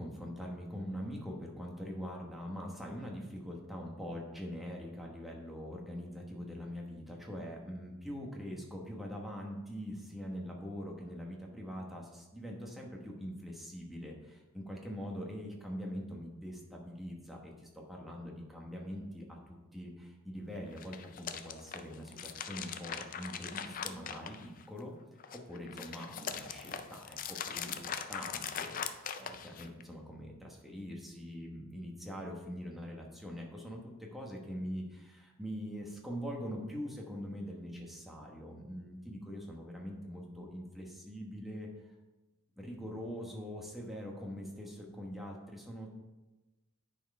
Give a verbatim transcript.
confrontarmi con un amico per quanto riguarda, ma sai, una difficoltà un po' generica a livello organizzativo della mia vita, cioè mh, più cresco, più vado avanti, sia nel lavoro che nella vita privata, s- divento sempre più inflessibile in qualche modo e il cambiamento mi destabilizza e ti sto parlando di cambiamenti a tutti i livelli, a volte appunto può essere una situazione un po' imprevista, magari piccolo, oppure insomma una scelta ecco, più importante eh, insomma come trasferirsi, iniziare o finire una relazione, ecco sono tutte cose che mi, mi sconvolgono più secondo me del necessario. Mm, Ti dico, io sono veramente molto inflessibile, rigoroso, severo con me stesso e con gli altri, sono